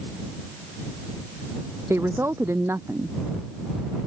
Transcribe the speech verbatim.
They resulted in nothing.